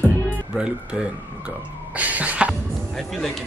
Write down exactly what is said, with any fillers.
Bro, I look pen. Look up. I feel like